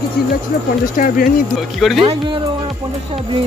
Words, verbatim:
চিল্লাচ্ছিল পঞ্চাশ টাকা বিরিয়ানি কি করে দিই পঞ্চাশ টাকা বিরিয়ানি